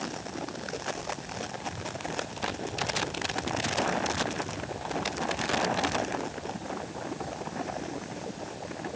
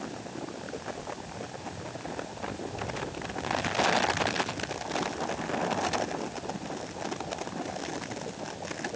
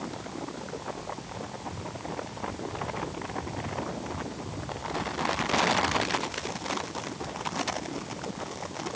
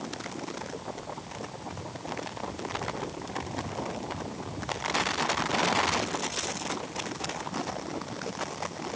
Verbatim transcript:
(no speech)